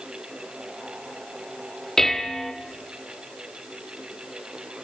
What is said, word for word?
(no speech)